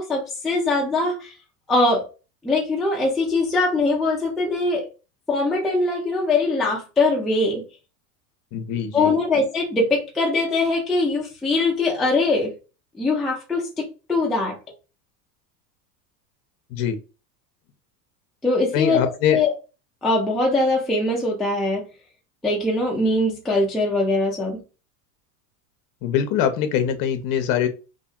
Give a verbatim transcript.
सबसे ज़्यादा अ, like you know ऐसी चीज़ जो आप नहीं बोल सकते, they form it in like you know very laughter वे। जी, वो जी। उन्हें वैसे डिपिक्ट कर देते हैं कि यू फ़ील कि अरे! You have to stick to that. जी। तो इसी नहीं वजह आपने से अ, बहुत ज़्यादा फ़ेमस होता है, like you know memes culture वगैरह सब। बिल्कुल, आपने कहीं न कहीं इतने सारे